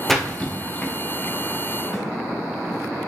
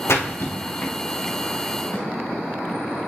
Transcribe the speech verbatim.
(no speech)